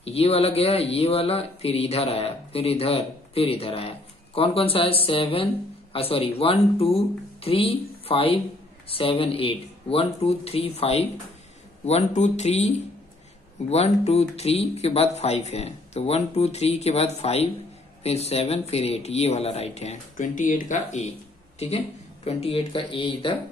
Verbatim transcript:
ये वाला गया, ये वाला, फिर इधर आया, फिर इधर, फिर इधर आया। कौन कौन सा है? Seven, sorry one two three five seven eight, one two three five, one two three, one two three के बाद फाइव है, तो वन टू थ्री के बाद फाइव, फिर सेवन, फिर एट, ये वाला राइट है। ट्वेंटी एट का ए, ठीक है, ट्वेंटी एट का ए इज द